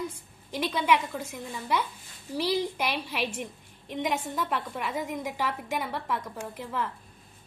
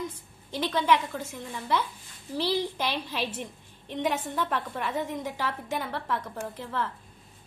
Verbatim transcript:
இன்னைக்கு வந்து அக்கா கூட சேர்ந்து நம்ம மீல் டைம் ஹைஜீன் இந்த லெசன் தான் பார்க்க போறோம். அதாவது இந்த டாபிக் தான் நம்ம பார்க்க போறோம். ஓகேவா?